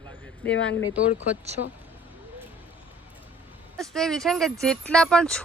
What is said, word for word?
દેવાંગને તો ઓળખો જ છો. વસ્તુ એવી છે કે જેટલા પણ